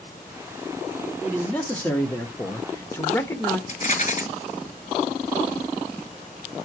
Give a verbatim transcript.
It is necessary, therefore, to recognize